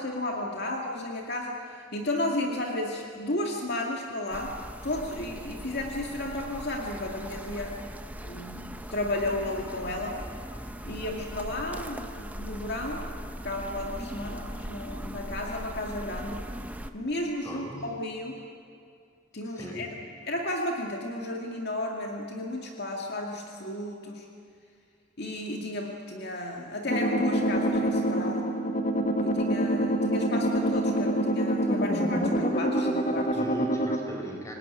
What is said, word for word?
sintam à vontade, todos em casa. Então nós íamos às vezes duas semanas para lá, todos, e, e fizemos isso durante alguns anos. Então a minha mulher trabalhou ali com ela, e íamos para lá, no verão, ficávamos lá duas semanas, na casa, uma casa grande, mesmo junto ao rio, tinha um jardim, era, era quase uma quinta, tinha um jardim enorme, era, tinha muito espaço, árvores de frutos, e, e tinha, tinha, até eram duas casas em separado, e tinha, tinha espaço para todos, tinha, tinha vários quartos, quatro, cinco quartos.